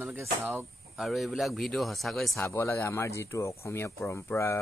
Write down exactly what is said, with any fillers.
আপোনালোকে চাওক আৰু এইবিলাক ভিডিঅ' সঁচাকৈ চাব লাগে আমাৰ যিটো অসমীয়া পৰম্পৰা